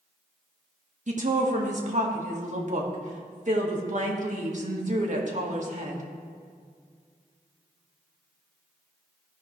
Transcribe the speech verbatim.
He tore from his pocket his little book, filled with blank leaves, and threw it at Toller's head.